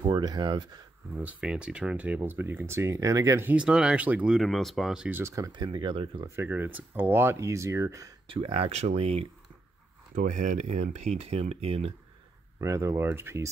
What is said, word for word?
to have those fancy turntables, but you can see, and again, he's not actually glued in most spots, he's just kind of pinned together because I figured it's a lot easier to actually go ahead and paint him in rather large pieces.